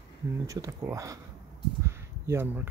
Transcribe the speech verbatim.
Ничего такого. Ярмарка.